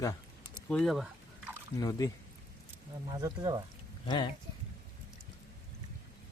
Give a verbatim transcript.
কা কই যাবা নদী মাছ ধরতে যাবা হ্যাঁ